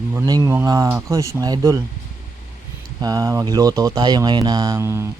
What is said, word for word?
Good morning mga kuys, mga idol. uh, Magluto tayo ngayon ng